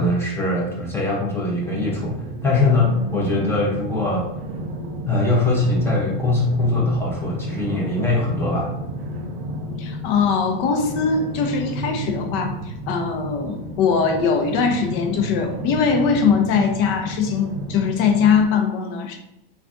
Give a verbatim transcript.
可能是就是在家工作的一个益处。但是呢，我觉得如果呃要说起在公司工作的好处，其实也应该有很多吧。呃，公司就是一开始的话，呃，我有一段时间就是因为为什么在家实行，就是在家办公呢？是